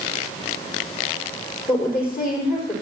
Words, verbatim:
But what they say in her book